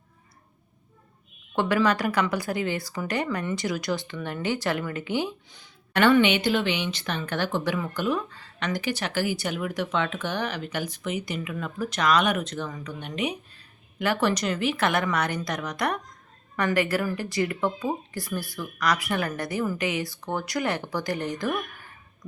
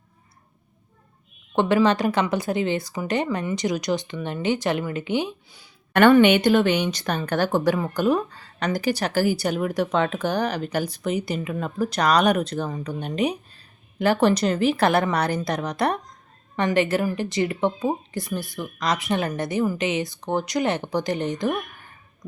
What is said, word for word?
కొబ్బరి మాత్రం కంపల్సరీ వేసుకుంటే మంచి రుచి వస్తుందండి చలిమిడికి. మనం నేతిలో వేయించుతాం కదా కొబ్బరి ముక్కలు, అందుకే చక్కగా ఈ చలివిడితో పాటుగా అవి కలిసిపోయి తింటున్నప్పుడు చాలా రుచిగా ఉంటుందండి. ఇలా కొంచెం ఇవి కలర్ మారిన తర్వాత మన దగ్గర ఉంటే జీడిపప్పు కిస్మిస్ ఆప్షనల్ అండి, అది ఉంటే వేసుకోవచ్చు లేకపోతే లేదు.